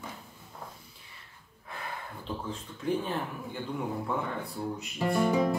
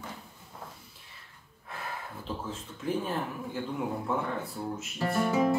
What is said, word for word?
Вот такое вступление. Ну, я думаю, вам понравится, вы учите.